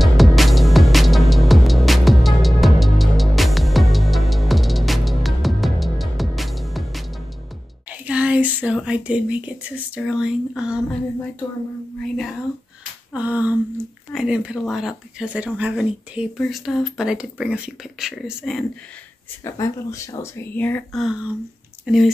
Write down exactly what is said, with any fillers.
So I did make it to Sterling. Um, I'm in my dorm room right now. Um, I didn't put a lot up because I don't have any tape or stuff, but I did bring a few pictures and set up my little shelves right here. Um, anyways,